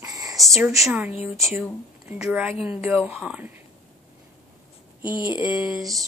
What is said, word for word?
search on YouTube Dragon Gohan. He is